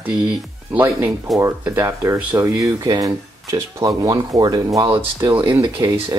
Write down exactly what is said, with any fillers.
the lightning port adapter, so you can just plug one cord in while it's still in the case